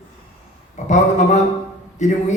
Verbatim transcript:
Papa dan Mama, ini